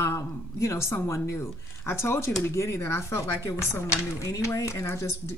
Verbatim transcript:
um, you know, someone new. I told you at the beginning that I felt like it was someone new anyway, and I just